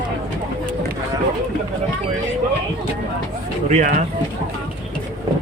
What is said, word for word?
Sorry ah.